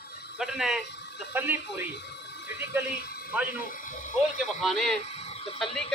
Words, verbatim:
कटना है, तसल्ली पूरी। फिजिकली मज नूं खोल के बखाने हैं, तसल्ली